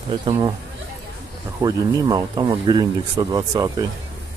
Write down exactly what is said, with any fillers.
Поэтому проходим мимо. Вот там вот Грюндик сто двадцатый.